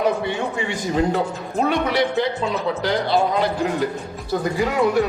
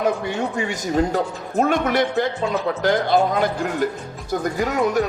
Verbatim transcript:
UPVC window உள்ளுக்குள்ளே back பண்ணப்பட்ட அழகான கிரில். ஸோ இந்த கிரில் வந்து